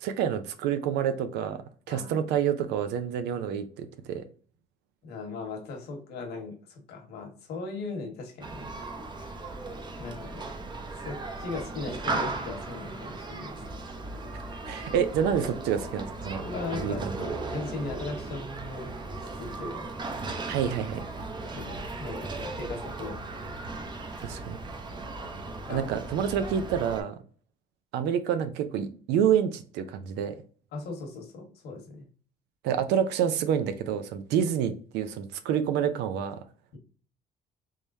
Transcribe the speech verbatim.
世界の作り込まれとか、キャストの対応とかは全然日本の方がいいって言ってて。あまあまたそっか、なんかそっか、まあそういうのに確かに、なんかそっちが好きな人にとってはそうなんだ。え、じゃあなんでそっちが好きなんですか、そのアメリカの。純粋にアトラクションの質というか。はいはいはい。手がそこ。確かに。なんか友達が聞いたら、アメリカはなんか結構遊園地っていう感じで。あ、そうそうそうそう、そうですね。だからアトラクションすごいんだけど、そのディズニーっていうその作り込まれ感は